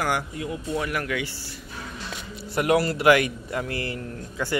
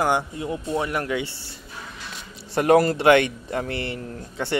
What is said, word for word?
Ah, yung upuan lang guys. Sa long ride, I mean, kasi